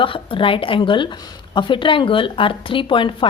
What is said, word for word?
The right angle of a triangle are three point five